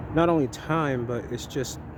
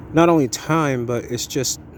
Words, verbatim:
not only time, but it's just